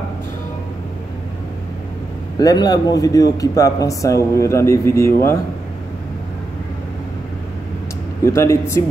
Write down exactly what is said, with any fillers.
Lem la bon vidéo qui pas penser au temps des vidéos hein. Autant des petits